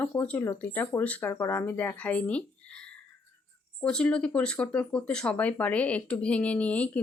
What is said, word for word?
কচুরলতিটা পরিষ্কার করা আমি দেখাইনি। কচুরলতি পরিষ্কার করতে সবাই পারে, একটু ভেঙে নিয়েই